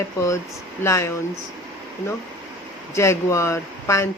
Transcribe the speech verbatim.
leopards, lions, you know, jaguar, panther.